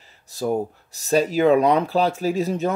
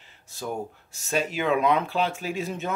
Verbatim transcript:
So set your alarm clocks, ladies and gentlemen.